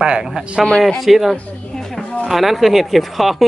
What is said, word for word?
แปลกๆนะฮะทำไมชีสอ่ะอันนั้นคือเห็ดเข็มทอง